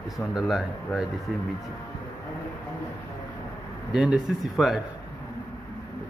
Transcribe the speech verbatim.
is on the line, right? The same B T. Then the sixty-five